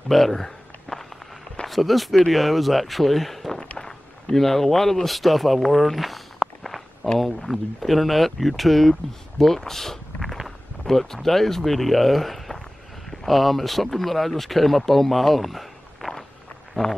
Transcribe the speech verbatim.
better. So this video is actually, you know, a lot of the stuff I've learned on the internet, YouTube, books. But today's video um, is something that I just came up on my own. Um,